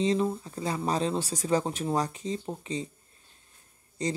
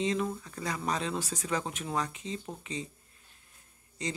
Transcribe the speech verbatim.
Aquele armário, eu não sei se ele vai continuar aqui, porque ele